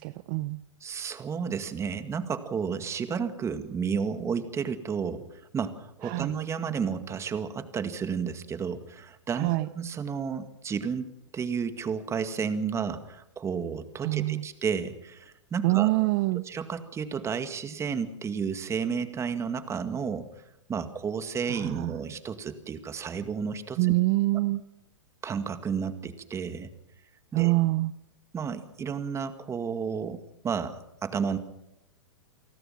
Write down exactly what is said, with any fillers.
けど、うん。そうですね。なんかこう、しばらく身を置いてると、ま、他はい。の山でも多少あったりするんですけど、だんはい。だんその自分っていう境界線がこううーん。解けてきて、なんうーかどん。ちらかっていうと大自然っていう生命体の中の、ま、構成員ああ。の一つっていうか、細胞の一うーつみん。感覚んなってきて、うーで、ん。まあ、いろんなこう、まあ、頭